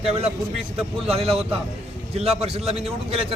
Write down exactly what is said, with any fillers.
त्यावेळेला पूर्वी तिथं पूल झालेला होता. जिल्हा परिषदला मी निवडून गेल्याच्या